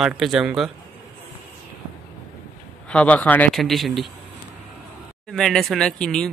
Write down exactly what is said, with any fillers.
Mart पे जाऊंगा हवा खाने ठंडी ठंडी। मैंने सुना कि न्यू